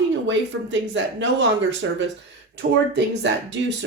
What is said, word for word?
away from things that no longer serve us toward things that do serve